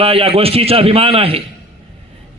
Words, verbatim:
या गोष्टीचा अभिमान आहे